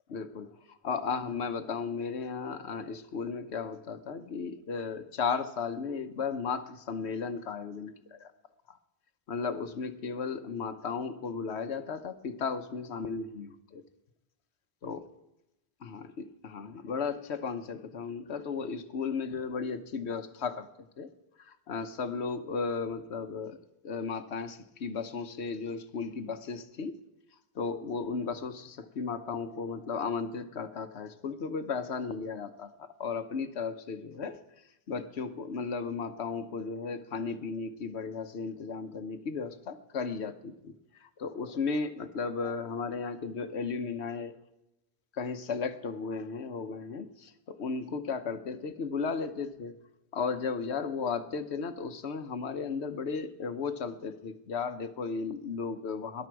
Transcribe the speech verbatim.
बिल्कुल। अ, आ, मैं बताऊं मेरे यहाँ अ, स्कूल में क्या होता था कि अ, चार साल में एक बार मातृ सम्मेलन का आयोजन किया जाता था। मतलब उसमें केवल माताओं को बुलाया जाता था, पिता उसमें शामिल नहीं होते थे। तो हाँ इ- हाँ, बड़ा अच्छा कॉन्सेप्ट था उनका। तो वो स्कूल में जो है बड़ी अच्छी व्यवस्था करते थे। अ, सब लोग अ, मतलब अ, माताएं सबकी बसों से, जो स्कूल की बसेस थी, तो वो उन बसों से सबकी माताओं को मतलब आमंत्रित करता था। स्कूल से कोई पैसा नहीं लिया जाता था, और अपनी तरफ से जो है बच्चों को मतलब माताओं को जो है खाने पीने की बढ़िया से इंतजाम करने की व्यवस्था करी जाती थी। तो उसमें मतलब अ, हमारे यहाँ के जो एल्यूमिनाई कहीं सेलेक्ट हुए हैं, हो गए हैं, तो उनको क्या करते थे कि बुला लेते थे। और जब यार वो आते थे ना, तो उस समय हमारे अंदर बड़े वो चलते थे कि यार देखो ये लोग वहां